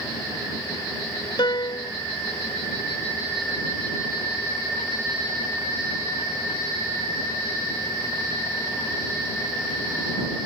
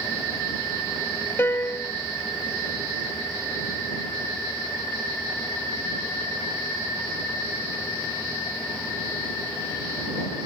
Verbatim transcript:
(no speech)